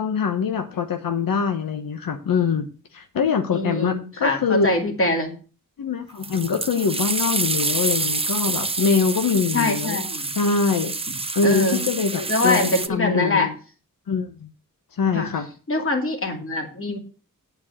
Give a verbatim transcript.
ช่องทางที่แบบพอจะทำได้ อะไรอย่างเงี้ยค่ะ อืม แล้วอย่างขออืงแอมม อะ คก็่ะ คืเข้าใจอ พี่แต่เลย ใช่ไหม ของแอมก็คืออยู่บ้านนอกอยู่แล้ว อะไรอย่างงี้ ก็แบบแมวก็มีอใชยู่แล้ว ่ ๆ ใช่ เออ เออ พี่ก็เลยแบบแล้วแอบจะคิดลองทแบำบดู นั้นแหละ อืม ใช่ค่ะ ค่ะ ด้วยความที่แอมอะมี